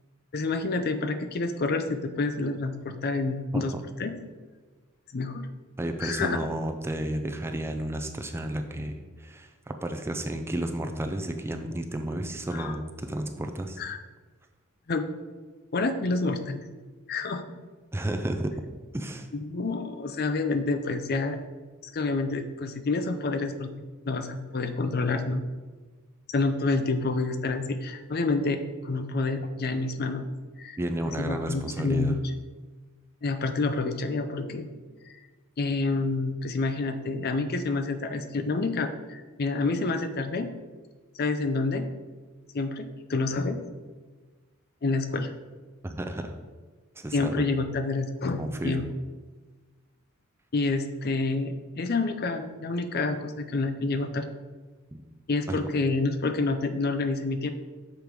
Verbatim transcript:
Pues imagínate, ¿para qué quieres correr si te puedes teletransportar en dos por tres? Es mejor. Oye, pero eso no te dejaría en una situación en la que aparezcas en kilos mortales, de que ya ni te mueves y solo te transportas. Ahora, los mortales. No, o sea, obviamente, pues ya, es que obviamente, pues si tienes un poder es porque lo vas a poder controlar, ¿no? O sea, no todo el tiempo voy a estar así. Obviamente, con un poder ya en mis manos, Viene una eso gran me gustaría responsabilidad. mucho. Y aparte lo aprovecharía porque, em, pues imagínate, a mí que se me hace tarde, es que la única, mira, a mí se me hace tarde, ¿sabes en dónde? Siempre, y tú lo sabes, en la escuela. Se Siempre sabe, llego tarde a la escuela, confirmo. siempre. Y este, es la única, la única cosa con la que llego tarde. Y es Algo, porque, no es porque no, te- no organice mi tiempo.